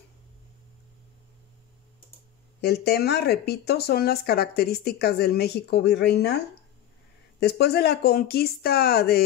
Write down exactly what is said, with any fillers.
El tema, repito, son las características del México virreinal. Después de la conquista de